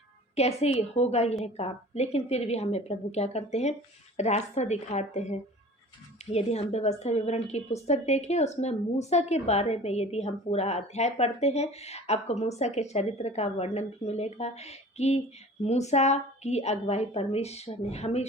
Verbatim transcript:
कैसे होगा यह काम। लेकिन फिर भी हमें प्रभु क्या करते हैं, रास्ता दिखाते हैं। यदि हम व्यवस्था विवरण की पुस्तक देखें, उसमें मूसा के बारे में यदि हम पूरा अध्याय पढ़ते हैं, आपको मूसा के चरित्र का वर्णन भी मिलेगा कि मूसा की अगुवाई परमेश्वर ने हमेशा